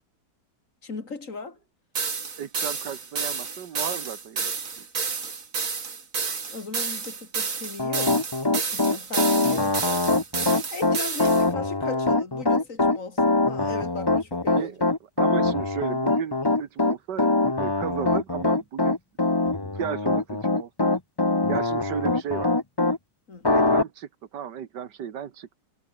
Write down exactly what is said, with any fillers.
Şimdi kaçı var? Ekran karşısına gelmezsen var zaten. O zaman yüzde kırk beş seviyor. Ekran zevkine karşı kaçalım. Bugün seçim olsun. Ha, evet bak bu çok iyi. Ama şimdi şöyle, bugün seçim olsa kazanır ama bugün iki ay sonra seçim olsa. Ya şimdi şöyle bir şey var. Hı. Ekran çıktı, tamam, ekran şeyden çıktı.